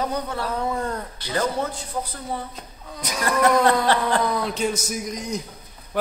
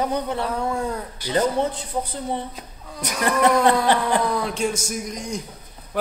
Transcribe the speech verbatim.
Moi, voilà. Ah ouais. Et là, au moins, tu forces moins. Oh, quel c'est gris.